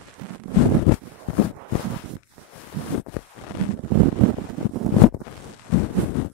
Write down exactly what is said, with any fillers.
(no speech)